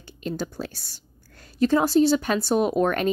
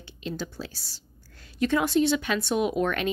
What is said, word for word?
into place. You can also use a pencil or any